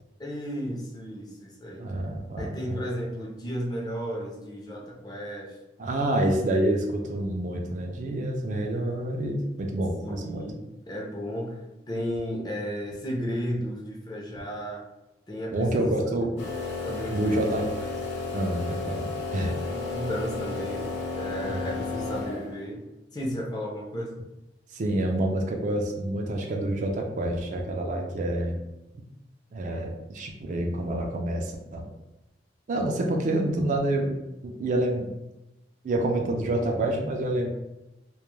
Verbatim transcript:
Isso, isso, isso aí. Ah, Aí tem, por bacana. exemplo, Dias Melhores de Jota Quest. Ah, esse daí eu escuto muito, né? Dias melhores. Muito bom, gosto muito. Sim, é bom. Tem é, Segredos de Frejá. Tem Um que eu essas gosto também do J. boas. Ah, pode falar. Titãs também. É, é Preciso Saber Viver. Sim, você ia falar alguma coisa? Sim, é uma música que eu gosto muito, acho que é do J Quest, aquela lá que é, é. Deixa eu ver como ela começa. Não, não, não sei porque do nada eu ia, lem- ia comentar do J Quest, mas eu lembro.